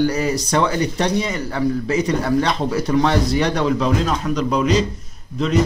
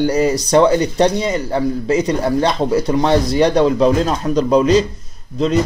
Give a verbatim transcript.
السوائل التانية، بقيه الاملاح وبقيه الميه الزياده والبولينه وحمض البوليه دول